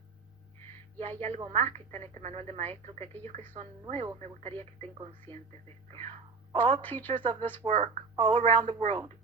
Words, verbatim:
Y hay algo más que está en este manual de maestro que aquellos que son nuevos me gustaría que estén conscientes de esto. All teachers of this work, all around the world,